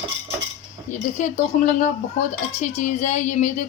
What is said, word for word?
ये देखिए तोखमलंगा बहुत अच्छी चीज़ है। ये मेरे